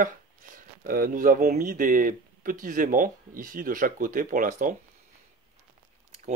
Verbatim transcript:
Euh, nous avons mis des petits aimants ici de chaque côté pour l'instant.